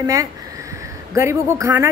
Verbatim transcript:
मैं गरीबों को खाना